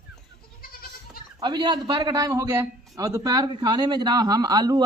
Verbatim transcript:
अभी जनाब दोपहर का टाइम हो गया और दोपहर के खाने में जनाब हम आलू